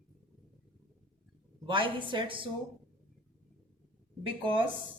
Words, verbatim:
Why he said so? Because